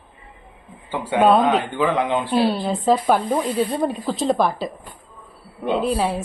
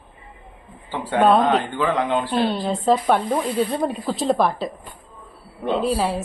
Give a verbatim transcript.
బాగుంది. పళ్ళు ఇది మనకి కుచ్చుల పార్ట్. Very nice.